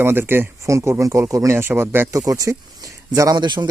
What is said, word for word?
আমাদেরকে ফোন করবেন, কল করবেন এই আশাবাদ ব্যক্ত করছি। যারা আমাদের সঙ্গে